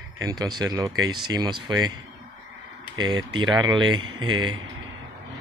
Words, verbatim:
Entonces lo que hicimos fue eh, tirarle eh,